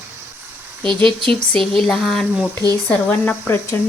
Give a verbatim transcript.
हे जे चिप्स आहे हे लहान मोठे सर्वांना प्रचंड